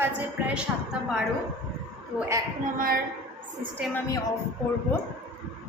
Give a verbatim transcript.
বাজে প্রায় সাতটা বারো। তো এখন আমার সিস্টেম আমি অফ করব।